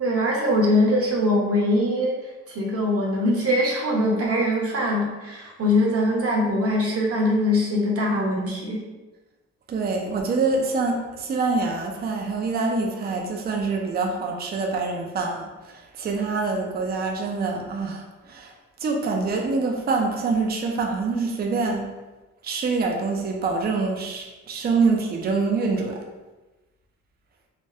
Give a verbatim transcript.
对，而且我觉得这是我唯一几个我能接受的白人饭了。我觉得咱们在国外吃饭真的是一个大问题。对，我觉得像西班牙菜还有意大利菜，就算是比较好吃的白人饭了。其他的国家真的啊，就感觉那个饭不像是吃饭，好像就是随便吃一点东西，保证生生命体征运转。